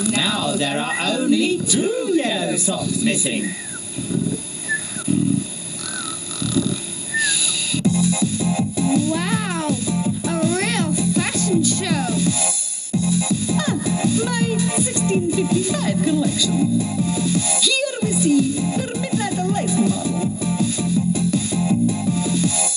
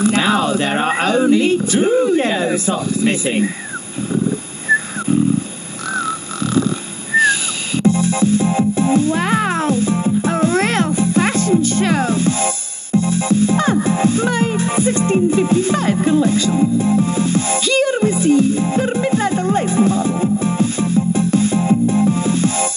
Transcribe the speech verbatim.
Now there are only two yellow socks missing. Wow! A real fashion show! Ah, my sixteen fifty-five collection. Here we see the Midnight Lights model.